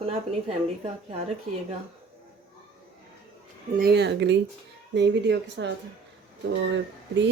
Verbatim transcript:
अपना अपनी फैमिली का ख्याल रखिएगा। नई अगली नई वीडियो के साथ, तो प्लीज़